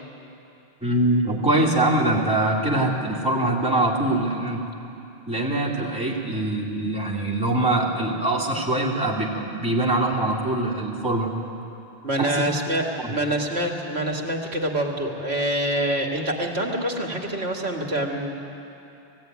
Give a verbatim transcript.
امم طب كويس يا عم، ده انت كده هت- الفورمه هتبان على طول، لان لان هي تبقى ايه ال- يعني اللي هم الاقصر شويه بيبقى بيبقى بيبان عليهم على طول الفورمه. ما عكس انا سمعت ما انا سمعت ما انا سمعت كده برضو. إيه... انت انت عندك اصلا حاجة تانية مثلا بتاع